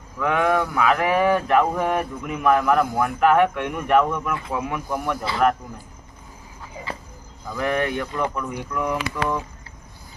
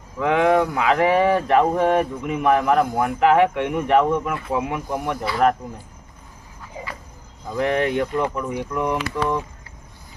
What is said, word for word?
મારે જવું છે દુગણી મારા મોનતા હે કઈનું જવું છે પણ કોમન કોમમાં જવરાતું નહીં. હવે એકલો પડું એકલો આમ તો